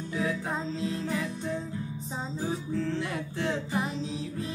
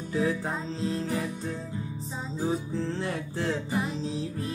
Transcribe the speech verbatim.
Petani nette, sans doute nette,